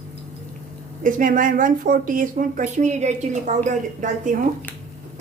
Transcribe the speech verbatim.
इसमें मैं one fourth tea spoon Kashmiri red chilli powder डालती हूँ।